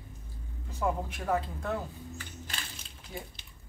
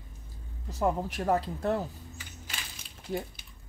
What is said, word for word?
Pessoal, vamos tirar aqui então. Porque